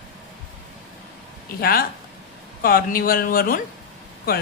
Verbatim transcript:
ह्या कॉर्निवलवरून